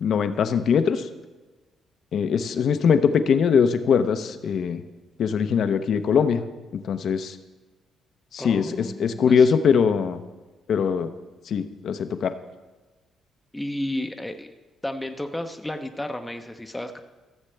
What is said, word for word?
noventa centímetros. Eh, es, es un instrumento pequeño de doce cuerdas eh, que es originario aquí de Colombia. Entonces, sí, es, es, Oh, es curioso, pues, pero, pero sí, lo sé tocar. y eh, también tocas la guitarra, me dices, y sabes